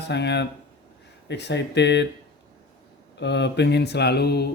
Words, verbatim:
sangat excited, uh, pengen selalu